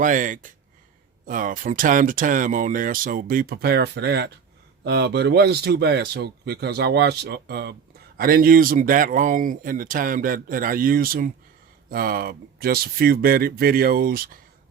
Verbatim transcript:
lag uh, from time to time on there, so be prepared for that. Uh, but it wasn't too bad, so because I watched, uh, uh, I didn't use them that long in the time that, that I used them. Uh, just a few videos.